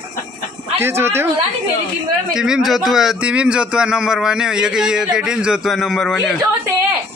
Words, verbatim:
के जोत्यो तिमी पनि जोतुवा तिमी पनि जोतुवा नम्बर वान हो यो केटी पनि जोतुवा नम्बर वान हो